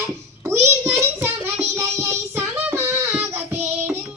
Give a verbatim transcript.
உயிர்களின் சமநிலையை சமமாக பேணுங்கள்.